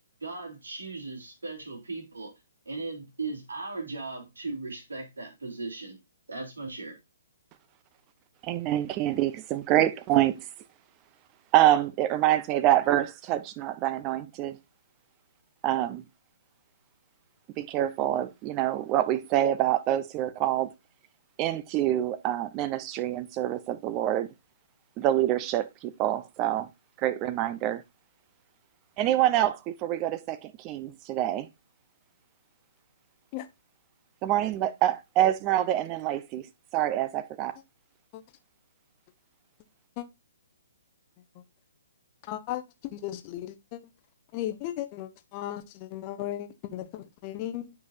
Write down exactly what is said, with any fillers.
God chooses special people, and it is our job to respect that position. That's my share. Amen, Candy. Some great points. Um, it reminds me of that verse, touch not thy anointed. Um, be careful of, you know, what we say about those who are called into uh, ministry and service of the Lord, the leadership people. So great reminder. Anyone else before we go to Second Kings today? No. Good morning, uh, Esmeralda, and then Lacey. Sorry, Ez, I forgot. God Jesus leadership, and he did it in response to the murmuring and the complaining